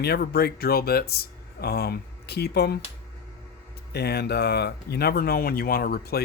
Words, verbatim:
When you ever break drill bits, um, keep them, and uh, you never know when you want to replace